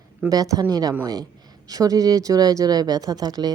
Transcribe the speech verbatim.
ব্যথা নিরাময়ে। শরীরে জোড়ায় জোড়ায় ব্যথা থাকলে